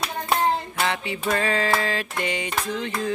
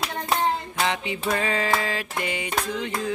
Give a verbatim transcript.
Happy birthday to you.